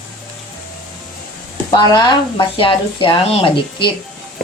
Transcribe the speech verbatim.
para masyado siyang madikit.